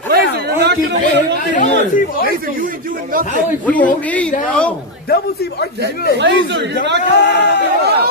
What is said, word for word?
Laser, you're not gonna win. Double team Laser, you ain't doing nothing. What do you mean, bro? Double team Laser, you're not gonna win.